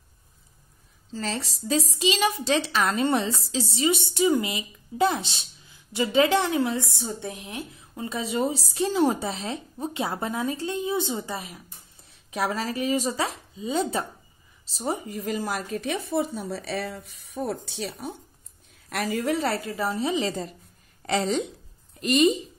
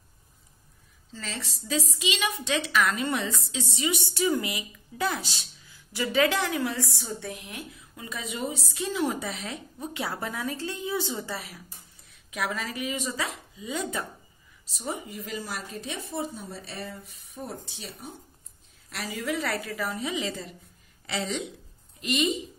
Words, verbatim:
Next, the skin of dead animals is used to make dash. जो dead animals होते हैं उनका जो skin होता है वो क्या बनाने के लिए यूज होता है? क्या बनाने के लिए यूज होता है? Leather. So you will mark it here fourth number, uh, fourth here, and you will write it down here leather. L E